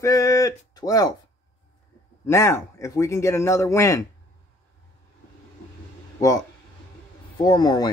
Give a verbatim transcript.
it. twelve. Now, if we can get another win. Well, four more wins.